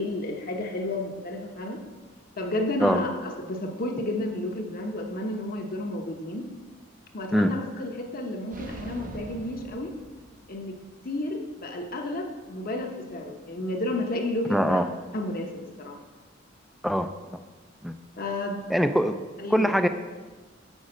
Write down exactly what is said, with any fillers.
ال الحاجة حلوة ومختلفة فعلًا، فبجد آه. أنا أص بsupport جدًا الlocal brands وأتمنى إن هُم يفضلوا موجودين، وأتمنى إمم. بس الحتّة اللي ممكن أحيانًا ما بتعجبنيش أوي، إن كتير بقى الأغلب مُبالغ في سعره، يعني نادرًا ما تلاقي local آه، آه. brand مناسب الصراحة. آه، آه، إمم. ف يعني ك كل أيوه. حاجة